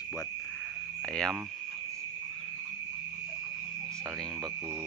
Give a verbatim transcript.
buat ayam saling baku